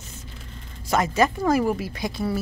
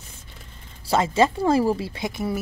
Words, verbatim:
So I definitely will be picking